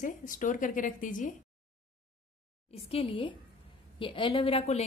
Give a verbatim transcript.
से स्टोर करके रख दीजिए। इसके लिए ये एलोवेरा को ले